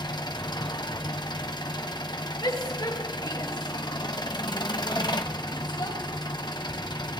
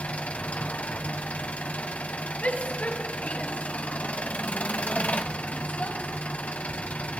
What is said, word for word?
(no speech)